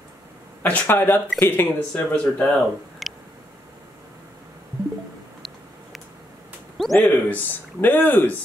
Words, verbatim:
I tried updating and the servers are down. News! News!